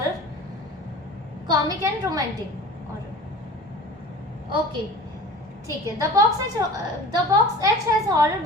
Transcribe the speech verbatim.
Comic and romantic और okay ठीक है। The box the box H has horror